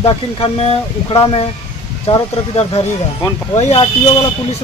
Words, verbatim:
दाखिल खान में उखड़ा में चारों तरफ इधर धरी रहा। कौन? वही आरटीओ वाला पुलिस